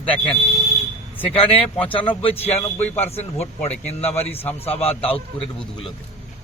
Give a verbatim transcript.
দেখেন সেখানে পঁচানব্বই ছিয়ানব্বই পার্সেন্ট ভোট পড়ে কেন্দামারি, শামসাবাদ, দাউদপুরের বুথগুলোতে।